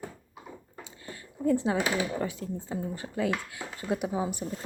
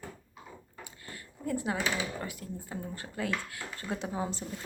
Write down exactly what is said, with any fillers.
Więc nawet prościej nic tam nie muszę kleić. Przygotowałam sobie